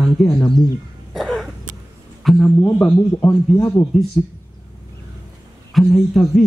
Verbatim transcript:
anaongea na Mungu. Anamuomba Mungu on behalf of this. Ana intervene.